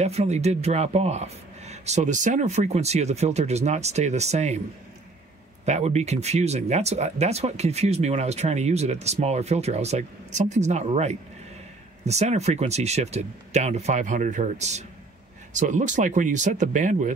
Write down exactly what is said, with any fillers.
definitely did drop off. So the center frequency of the filter does not stay the same. That would be confusing. That's, that's what confused me when I was trying to use it at the smaller filter. I was like, something's not right. The center frequency shifted down to five hundred hertz. So it looks like when you set the bandwidth